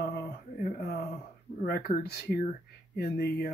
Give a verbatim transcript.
uh, uh, records here in the